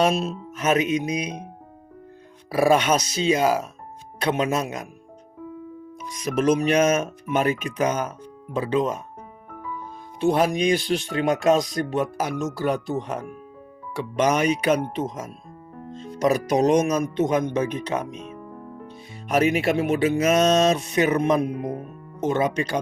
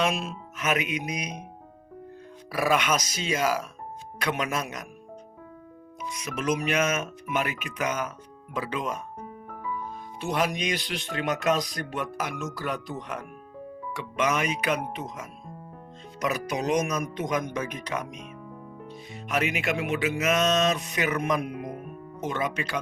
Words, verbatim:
Hari ini rahasia kemenangan. Sebelumnya mari kita berdoa. Tuhan Yesus, terima kasih buat anugerah Tuhan, kebaikan Tuhan, pertolongan Tuhan bagi kami. Hari ini kami mau dengar firman-Mu, urapi kami.